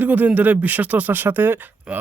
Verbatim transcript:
দীর্ঘদিন ধরে বিশ্বস্ততার সাথে